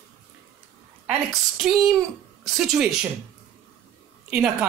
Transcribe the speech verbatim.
an extreme situation in a country.